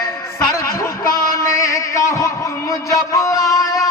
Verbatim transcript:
sir झुकाने का हुक्म जब आया